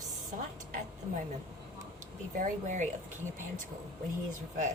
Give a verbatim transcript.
Sight at the moment. Be very wary of the King of Pentacles when he is reversed.